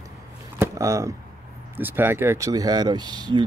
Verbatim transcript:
Um, this pack actually had a huge